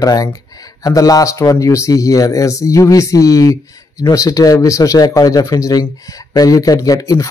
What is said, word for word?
rank. And the last one you see here is U V C E, University of Visakhapatnam College of Engineering, where you can get info